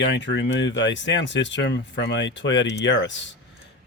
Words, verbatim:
Going to remove a sound system from a Toyota Yaris.